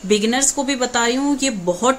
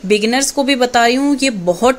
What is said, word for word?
beginners को भी बता रही हूँ, ये बहुत